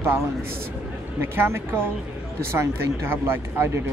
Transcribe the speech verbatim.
balance. Mechanical, the same thing, to have like either the